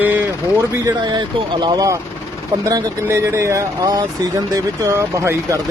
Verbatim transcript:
ਤੇ ਹੋਰ ਵੀ ਜਿਹੜਾ ਹੈ ਇਸ ਤੋਂ ਇਲਾਵਾ ਪੰद्रह ਕਿੱਲੇ ਜਿਹੜੇ ਆ ਆ ਸੀਜ਼ਨ ਦੇ ਵਿੱਚ ਬਹਾਈ ਕਰਦੇ